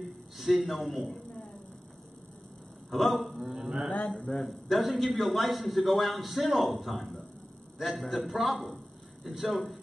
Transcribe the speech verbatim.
sin no more. Hello? Amen. Amen. Doesn't give you a license to go out and sin all the time, though. That's Amen. The problem. And so